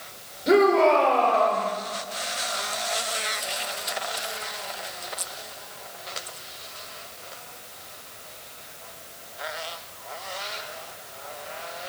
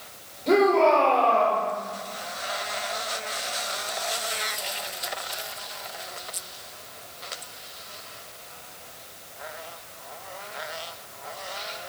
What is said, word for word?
(no speech)